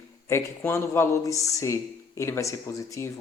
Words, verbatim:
é que quando o valor de C ele vai ser positivo,